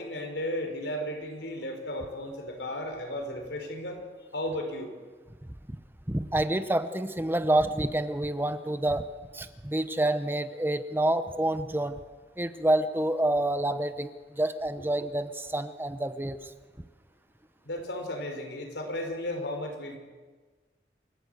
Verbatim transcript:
and uh, deliberately left our phones in the car. I was refreshing. How about you? I did something similar last weekend. We went to the beach and made it no phone zone. It well to uh, elaborating, just enjoying the sun and the waves. That sounds amazing. It's surprisingly how much we